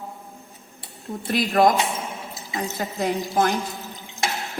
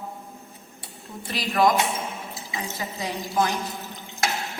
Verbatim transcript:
two, three drops. I'll check the end point.